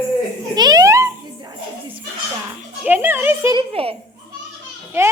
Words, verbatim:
என்ன ஒரே சிரிப்பு.